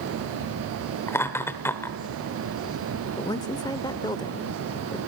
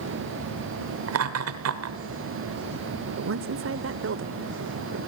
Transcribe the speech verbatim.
But once inside that building,